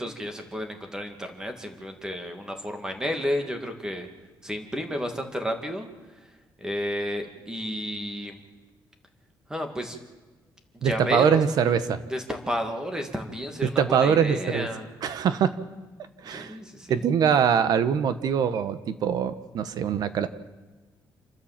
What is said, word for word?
que ya se pueden encontrar en internet, simplemente una forma en L, yo creo que se imprime bastante rápido. Eh, y... Ah, pues... Destapadores llaveros, de cerveza. Destapadores también. Destapadores de cerveza. Sí, sí, sí. Que tenga algún motivo tipo, no sé, una cala